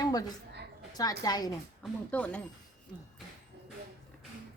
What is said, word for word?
ยังบ่สะใจเนี่ยเอามือโต้นนี่